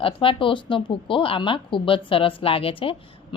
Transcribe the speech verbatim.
અથવા ટોસ્ટનો ભૂકો આમાં ખૂબ જ સરસ લાગે છે।